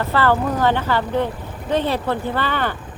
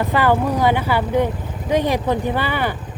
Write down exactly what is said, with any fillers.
เฝ้าเมื่อนะคะด้วยด้วยเหตุผลที่ว่า